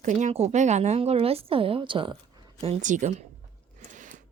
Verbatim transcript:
그냥 고백 안 하는 걸로 했어요. 저는 지금.